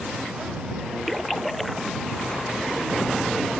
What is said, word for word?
(no speech)